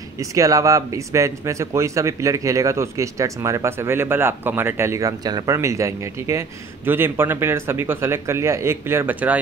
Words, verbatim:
इसके अलावा इस बेंच में से कोई सा भी प्लेयर खेलेगा तो उसके स्टैट्स हमारे पास अवेलेबल है, आपको हमारे टेलीग्राम चैनल पर मिल जाएंगे। ठीक है, जो जो इंपॉर्टेंट प्लेयर सभी को सेलेक्ट कर लिया, एक प्लेयर बच रहा है